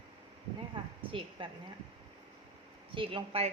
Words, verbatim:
เนี่ยค่ะฉีกแบบเนี้ยฉีกลงไป